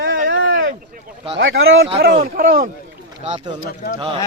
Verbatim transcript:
ভাই কারণ কারণ কারণ কাতল না